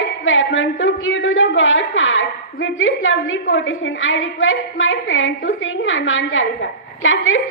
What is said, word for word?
Weapon took you to the God's heart. With this lovely quotation, I request my friend to sing Hanuman Chalisa. Classes